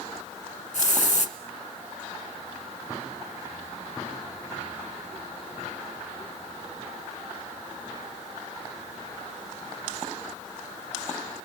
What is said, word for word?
(no speech)